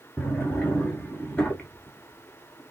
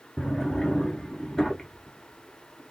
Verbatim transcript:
(no speech)